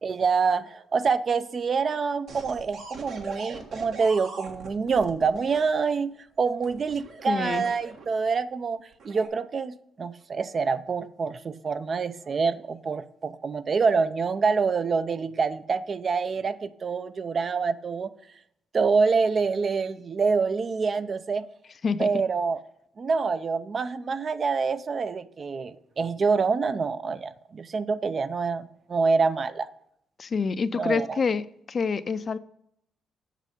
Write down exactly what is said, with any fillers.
Ella, o sea, que sí era como, es como muy, como te digo, como muy ñonga, muy, ay, o muy Sí, delicada y todo era como, y yo creo que, no sé, será por, por su forma de ser o por, por, como te digo, lo ñonga, lo, lo delicadita que ella era, que todo lloraba, todo, todo le, le, le, le dolía, entonces, pero no, yo más, más allá de eso, de, de que es llorona, no, ya no, yo siento que ella no, era- no era mala. sí. ¿Y tú No crees era. que, que esa